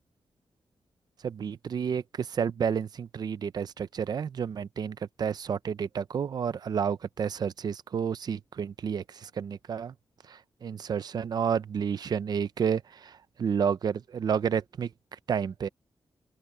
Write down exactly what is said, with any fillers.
Sir B tree एक self balancing tree data structure है जो मेंटेन करता है सॉर्टेड डेटा को और अलाउ करता है सर्चेस को सीक्वेंटली एक्सेस करने का। इंसर्शन और डिलीशन एक लॉगर लॉगरिथमिक टाइम पे